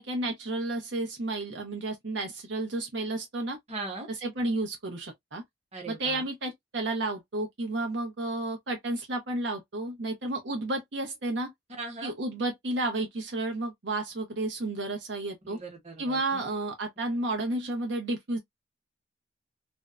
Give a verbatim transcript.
काही नॅचरल असे स्माईल अ, म्हणजे नॅचरल जो स्मेल असतो ना, हां. तसे पण यूज करू शकता. अरे मग ते वाह! आम्ही त्या त्याला लावतो किंवा मग अ, कर्टन्सला पण लावतो. नाहीतर मग उदबत्ती असते ना, हां, ती हां. उदबत्ती लावायची सरळ मग वास वगैरे सुंदर असा येतो सुंदर किंवा दरवाजा. अ, आता मॉडर्न ह्याच्यामध्ये डिफ्यूज